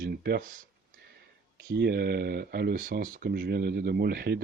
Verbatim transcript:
une Perse qui euh, a le sens, comme je viens de dire, de mulhid,